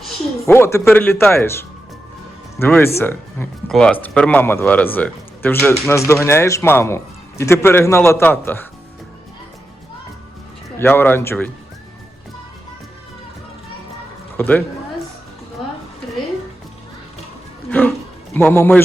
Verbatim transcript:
Шість. О, ти перелітаєш. Дивися. Клас, тепер мама два рази. Ти вже наздоганяєш маму. І ти перегнала тата. Я оранжевий. Ходи. Раз, два, три. Мама майже